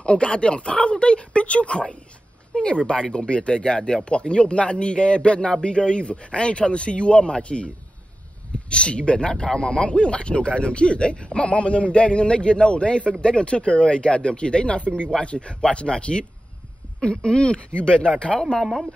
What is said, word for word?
on goddamn Father's Day? Bitch, you crazy. Ain't everybody gonna be at that goddamn park. And your not need ass better not be there either. I ain't trying to see you or my kids. Shit, you better not call my mama. We ain't watching no goddamn kids. They, my mama and them and daddy and them, they getting old. They ain't finna, they done took care of their goddamn kids. They not finna be watching watching our kids. Mm-mm. You better not call my mama.